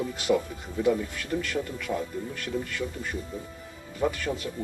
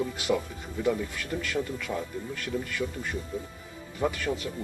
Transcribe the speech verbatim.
komiksowych wydanych w siedemdziesiątym czwartym, siedemdziesiątym siódmym, dwa tysiące ósmym